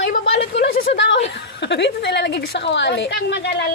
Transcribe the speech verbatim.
Ibabalot ko lang siya sa dahon. Dito nilalagay ko sa kawali. Huwag kang mag-alala.